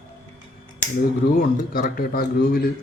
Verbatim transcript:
അതിലൊരു ഗ്രൂ ഉണ്ട്. കറക്റ്റായിട്ട് ആ ഗ്രൂവിൽ